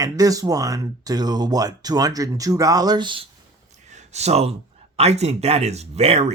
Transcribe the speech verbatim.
and this one to what, two hundred two dollars? So I think that is very